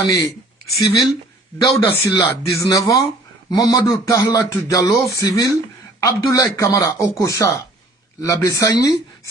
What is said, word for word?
année civil, Daouda Silla, dix-neuf ans, Mamadou Tahlatou Diallo, civil, Abdoulaye Kamara Okocha, Labessagni,